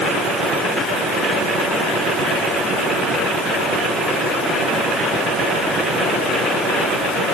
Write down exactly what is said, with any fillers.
(no speech)